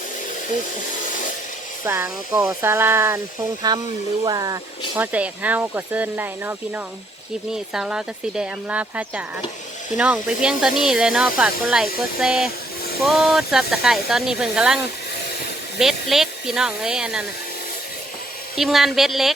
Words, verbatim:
สั่งก่อศาลาคงทำหรือว่าพอแจกเฮาก็เชิญได้เนาะพี่น้องคลิปนี้สาวลาวก็สิได้อำลาพาจากพี่น้องไปเพียงตอนนี้เลยเนาะฝากกดไลค์กดแชร์กดซับสไครต์ตอนนี้เพิ่งกำลังเบ็ดเล็กพี่น้องเอ้ยอันนั้นทีมงานเบ็ดเล็ก